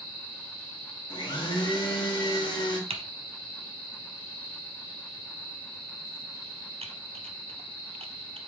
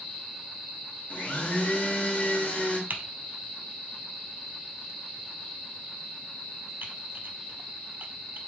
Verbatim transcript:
(no speech)